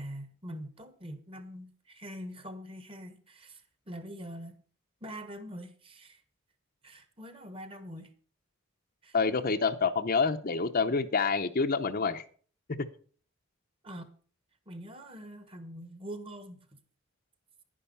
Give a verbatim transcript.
Mình tốt nghiệp năm hai không hai hai là bây giờ là ba năm rồi, mới đó là ba năm rồi. Ơi đôi khi tao còn không nhớ đầy đủ tên mấy đứa con trai ngày trước lớp mình đúng rồi. Ờ, mày nhớ ờ, thằng Quân không?